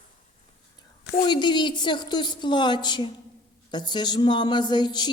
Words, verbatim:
Ой, дивіться, хтось плаче. Та це ж мама зайчиця.